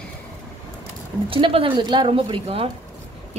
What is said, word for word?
சின்ன பசங்களுக்குலாம் ரொம்ப பிடிக்கும்.